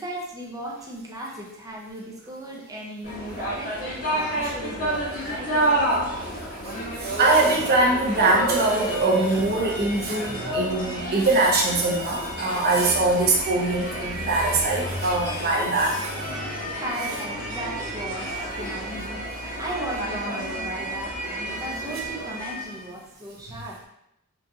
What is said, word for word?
Besides the watching classes, have you discovered any new I have been trying to branch out uh, more into in international cinema. Uh, I saw this Korean film Parasite uh, a while back. Parasite? That was phenomenal. I was blown away by that. The social commentary was so sharp.